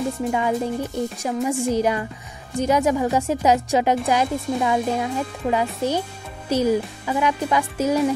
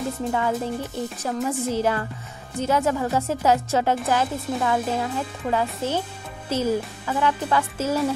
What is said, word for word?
इसमें डाल देंगे एक चम्मच जीरा। जीरा जब हल्का से तर चटक जाए तो इसमें डाल देना है थोड़ा से तिल। अगर आपके पास तिल नहीं